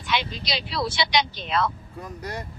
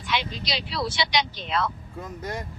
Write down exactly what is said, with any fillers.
잘 물결표 오셨단께요. 그런데